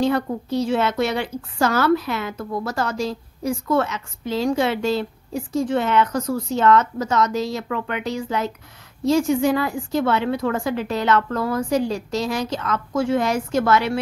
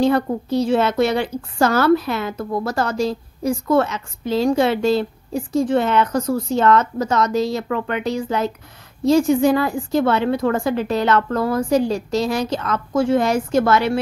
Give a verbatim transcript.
अपने हकूक़ की जो है कोई अगर इक़साम है तो वो बता दें, इसको एक्सप्लेन कर दें, इसकी जो है खसूसियात बता दें या प्रॉपर्टीज़ लाइक ये चीज़ें ना इसके बारे में थोड़ा सा डिटेल आप लोगों से लेते हैं कि आपको जो है इसके बारे में